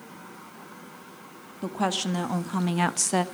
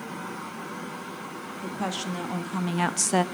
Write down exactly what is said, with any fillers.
The questioner on coming out said,